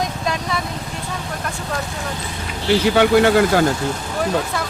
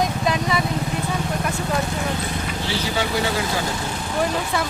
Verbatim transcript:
દંડના relation કોઈ કશું કરતું નથી. પ્રિન્સિપાલ કોઈને ગણતા નથી, કોઈનું